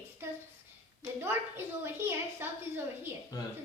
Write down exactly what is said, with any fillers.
Because the north is over here, south is over here. Right. So